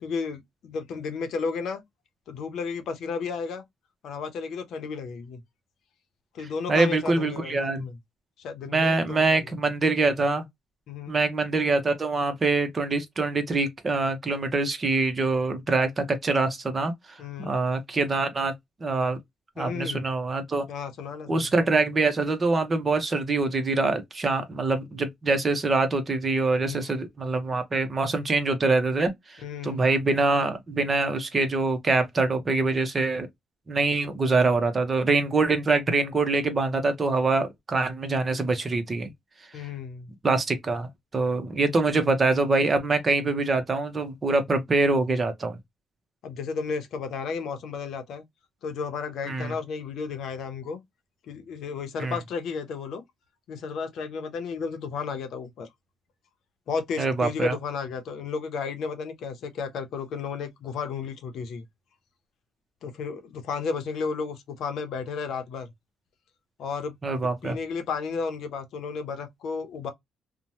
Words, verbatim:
क्योंकि जब तुम दिन में चलोगे ना तो धूप लगेगी, पसीना भी आएगा, और हवा चलेगी तो ठंड भी लगेगी, तो दोनों अरे काम एक साथ बिल्कुल होने बिल्कुल वाले हैं यार। दिन में। शायद दिन में मैं मैं तो। एक मंदिर गया था। हम्म। मैं एक मंदिर गया था तो वहाँ पे ट्वेंटी ट्वेंटी थ्री किलोमीटर्स की जो ट्रैक था, कच्चा रास्ता था। हम्म। अ, केदारनाथ, अ, आपने हम्म। सुना होगा तो। हाँ, सुना ना, सुना। उसका ट्रैक भी ऐसा था, तो वहाँ पे बहुत सर्दी होती थी रात शाम, मतलब जब जैसे जैसे रात होती थी और जैसे जैसे मतलब वहाँ पे मौसम चेंज होते रहते थे। तो हम्म। भाई बिना बिना उसके जो कैप था, टोपे की वजह से नहीं गुजारा हो रहा था। तो रेनकोट, इनफैक्ट रेनकोट लेके बांधा था तो हवा कान में जाने से बच रही थी, हम्म। प्लास्टिक का। तो ये तो मुझे पता है, तो भाई अब मैं कहीं पे भी जाता हूँ तो पूरा प्रिपेयर होके जाता हूँ। अब जैसे तुमने इसका बताया ना कि मौसम बदल जाता है, तो जो हमारा गाइड था ना, हम्म। उसने एक वीडियो दिखाया था हमको कि ये वही सरपास हम्म। ट्रैक ही गए थे वो लोग, लेकिन सरपास ट्रैक में पता नहीं एकदम से तूफान आ गया था ऊपर, बहुत तेज अरे तेजी बाप का रे। तूफान आ गया, तो इन लोगों के गाइड ने पता नहीं कैसे क्या कर करो कि इन लोगों ने एक गुफा ढूंढ ली छोटी सी। तो फिर तूफान से बचने के लिए वो लोग उस गुफा में बैठे रहे रात भर, और अरे बाप रे। पीने के लिए पानी नहीं था उनके पास, तो उन्होंने बर्फ को उबा